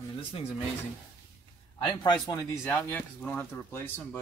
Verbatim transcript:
I mean, this thing's amazing. I didn't price one of these out yet because we don't have to replace them, but